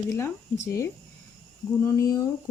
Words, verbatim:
দিলাম যে গুণনীয়